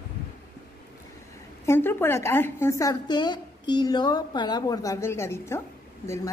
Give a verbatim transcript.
Entro por acá, ensarté hilo para bordar delgadito del